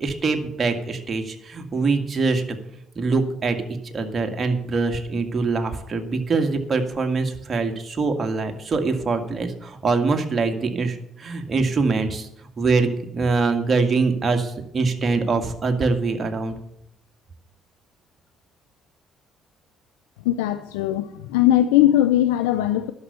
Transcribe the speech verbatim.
step backstage. We just look at each other and burst into laughter because the performance felt so alive, so effortless, almost like the ins- instruments were uh, guiding us instead of other way around. That's true. And I think uh, we had a wonderful